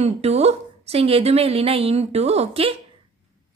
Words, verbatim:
into, so இங்கே எதுவுமே இல்லைன்னா இன்டூ, ஓகே,